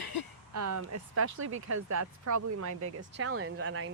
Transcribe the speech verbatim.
um, especially because that's probably my biggest challenge, and I